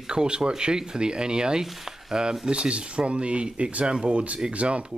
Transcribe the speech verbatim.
Course worksheet for the N E A. Um, this is from the exam board's example